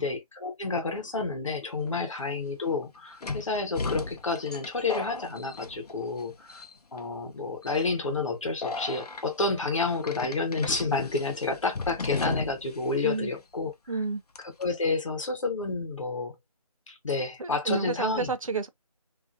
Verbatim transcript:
네. 그런 생각을 했었는데 정말 다행히도 회사에서 그렇게까지는 처리를 하지 않아 가지고 어 뭐 날린 돈은 어쩔 수 없이 어떤 방향으로 날렸는지만 그냥 제가 딱딱 계산해 가지고 올려 음. 드렸고 음. 그거에 대해서 수습은 뭐 네 회 그냥 맞춰진 회사 회사 상황입니다. 측에서